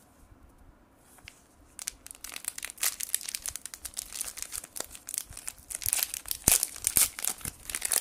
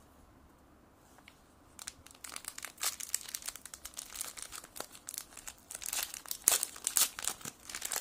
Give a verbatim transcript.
(no speech)